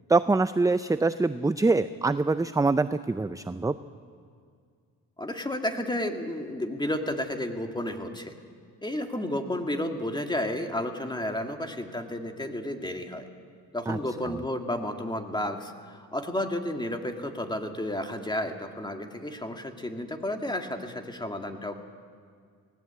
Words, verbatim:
তখন আসলে সেটা আসলে বুঝে আগেভাগে সমাধানটা কিভাবে সম্ভব? অনেক সময় দেখা যায় উম যে বিরোধটা দেখা যায় গোপনে হচ্ছে। এইরকম গোপন বিরোধ বোঝা যায় আলোচনা এড়ানো বা সিদ্ধান্ত নিতে যদি দেরি হয়। তখন আচ্ছা। গোপন ভোট বা মতামত বাক্স অথবা যদি নিরপেক্ষ তদারকি রাখা যায় তখন আগে থেকেই সমস্যা চিহ্নিত করা যায় আর সাথে, সাথে সমাধানটাও